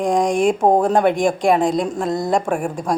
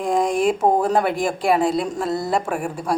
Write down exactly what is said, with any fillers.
ഈ പോകുന്ന വഴിയൊക്കെ ആണെങ്കിലും നല്ല പ്രകൃതി ഭംഗി